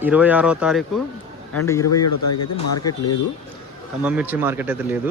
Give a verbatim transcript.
ఇరవై ఆరో తారీఖు అండ్ ఇరవై ఏడో తారీఖు అయితే మార్కెట్ లేదు, ఖమ్మం మిర్చి మార్కెట్ అయితే లేదు.